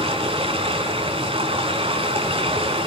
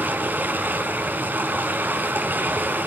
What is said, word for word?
(no speech)